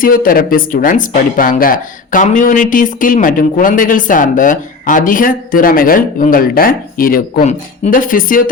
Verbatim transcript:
Physiotherapy students படிப்பாங்க. Community skill மற்றும் குழந்தைகள் சார்ந்த அதிக திறமைகள் இவங்கள்ட்ட இருக்கும். இந்த பிசியோ